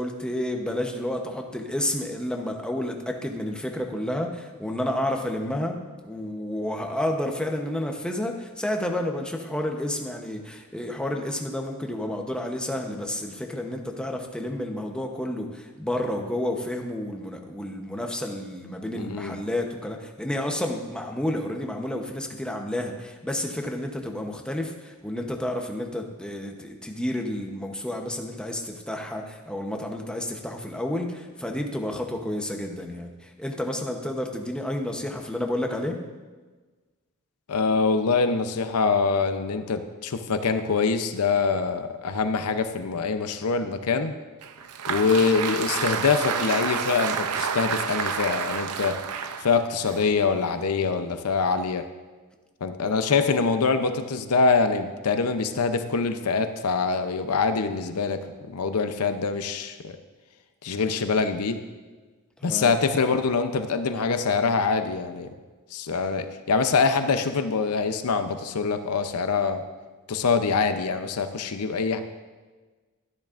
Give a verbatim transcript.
قلت ايه بلاش دلوقتي احط الاسم الا لما الاول اتاكد من الفكره كلها وان انا اعرف المها وهقدر فعلا ان انا انفذها. ساعتها بقى نبقى نشوف حوار الاسم. يعني إيه حوار الاسم ده ممكن يبقى مقدور عليه سهل، بس الفكره ان انت تعرف تلم الموضوع كله بره وجوه وفهمه والمنا- والمنافسه اللي ما بين المحلات وكلام، لان هي اصلا معموله اوريدي معموله وفي ناس كتير عاملاها، بس الفكره ان انت تبقى مختلف وان انت تعرف ان انت ت- ت- تدير الموسوعه بس اللي انت عايز تفتحها او المطعم اللي انت عايز تفتحه في الاول. فدي بتبقى خطوه كويسه جدا. يعني انت مثلا تقدر تديني اي نصيحه في اللي انا بقول لك عليه؟ أه والله النصيحة إن أنت تشوف مكان كويس، ده أهم حاجة في الم... أي مشروع، المكان واستهدافك لأي فئة أنت بتستهدف أي فئة، يعني أنت فئة اقتصادية ولا عادية ولا فئة عالية. فأنت- أنا شايف إن موضوع البطاطس ده يعني تقريبا بيستهدف كل الفئات، فيبقى عادي بالنسبة لك موضوع الفئات ده، مش تشغلش بالك بيه. بس تمام. هتفرق برضو لو انت بتقدم حاجة سعرها عادي يعني. س- يعني مثلا اي حد هيشوف الب... هيسمع عن البطاطس يقول لك اه سعرها اقتصادي عادي، يعني مثلا يخش يجيب اي